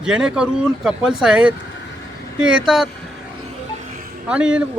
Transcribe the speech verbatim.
जेणेकरून कपल्स आहेत ते येतात आणि